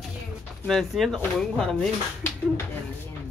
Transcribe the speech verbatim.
Nah, sinya tak umum kok nih.